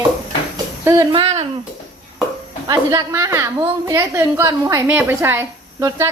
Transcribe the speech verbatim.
ตื่นมานั่นปาสิลักมาหาโมงพี่ได้ตื่นก่อนหมูไห่แม่ไปใช้รถจักร